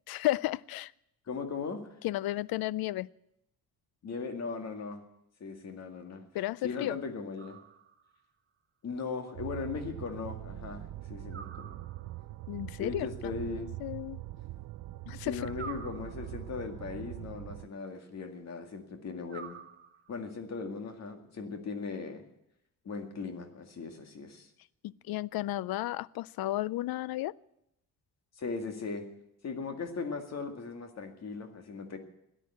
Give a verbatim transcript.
¿Cómo, cómo? Que no debe tener nieve, Nieve, no, no, no. Sí, sí, no, no, no. pero hace Sí, no frío. tanto como allá. No, eh, bueno, en México no. Ajá, sí, sí, en México no. ¿En Sí, serio? te No, no estoy. hace, no hace Sí, no, en frío. México como es el centro del país, no, no hace nada de frío ni nada. Siempre tiene buen. Bueno, el centro del mundo, ajá, siempre tiene buen clima. Así es, así es. ¿Y, y en Canadá has pasado alguna Navidad? Sí, sí, sí. Sí, como que estoy más solo, pues es más tranquilo. Así no te